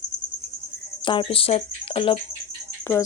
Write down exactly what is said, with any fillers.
তাৰপিছত অলপ